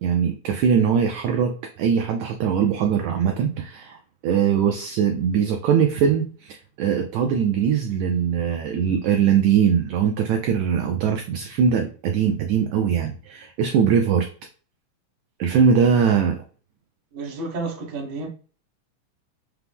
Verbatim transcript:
يعني كفيل ان هو يحرك اي حد حتى لو قلبه حجر عامة. آه، بس بيذكرني بفيلم آه، اضطهاد الانجليز لل- للايرلنديين، لو انت فاكر او تعرف، بس الفيلم ده قديم قديم قوي يعني. اسمه بريف هارت الفيلم ده. مش دول كانوا اسكتلنديين؟